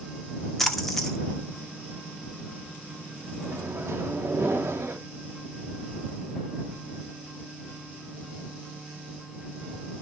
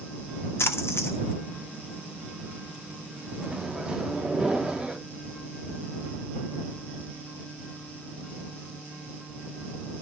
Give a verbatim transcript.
(no speech)